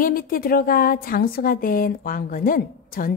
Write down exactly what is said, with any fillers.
밑에 들어가 장수가 된 왕건은 전